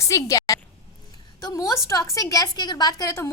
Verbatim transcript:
Toxic gas. तो most toxic gas की अगर बात करें तो